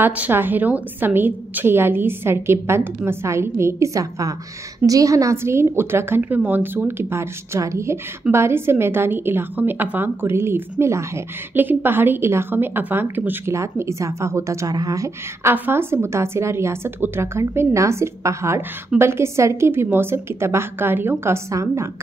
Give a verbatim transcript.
सात शहरों समेत छियालीस सड़कें बंद, मसाइल में इजाफा। जी हाँ नाजरीन, उत्तराखंड में मानसून की बारिश जारी है। बारिश से मैदानी इलाकों में अवाम को रिलीफ मिला है, लेकिन पहाड़ी इलाकों में अवाम की मुश्किलात में इजाफा होता जा रहा है। आफात से मुतासिरा रियासत उत्तराखंड में न सिर्फ पहाड़ बल्कि सड़कें भी मौसम की तबाहकारियों का सामना